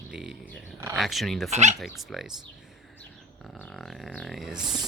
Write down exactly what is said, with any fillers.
the action in the film takes place uh, is